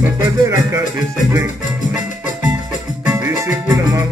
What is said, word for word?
pra fazer a cabeça bem. Se segura,